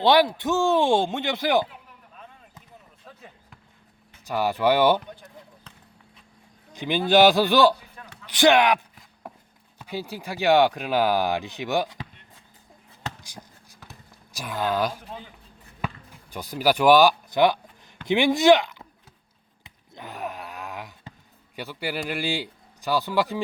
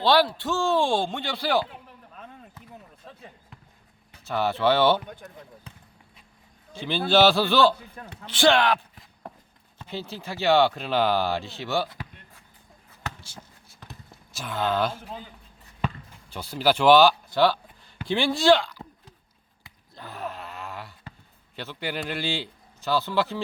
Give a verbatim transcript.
원, 투. 문제 없어요. 자, 좋아요. 김현자 선수. 찹! 페인팅 타격. 그러나 리시브. 자, 좋습니다. 좋아. 자, 김현자. 자, 계속되는 랠리. 자, 숨 막힙니다.